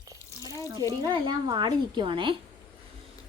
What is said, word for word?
നമ്മുടെ ചെടികളെല്ലാം വാടി നിൽക്കുവാണേ.